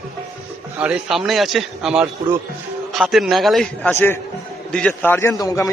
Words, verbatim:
আর এই সামনেই আছে আমার পুরো হাতের নাগালেই আছে ডিজে সার্জেন্ট। তোমাকে আমি